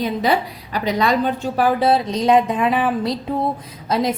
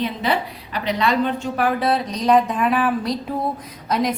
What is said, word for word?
અંદર આપણે લાલ મરચું પાવડર, લીલા ધાણા, મીઠું અને